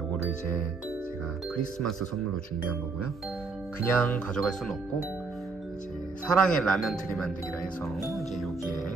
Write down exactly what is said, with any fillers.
이거를 이제 제가 크리스마스 선물로 준비한 거고요. 그냥 가져갈 수는 없고 이제 사랑의 라면 트리 만들기라 해서 이제 여기에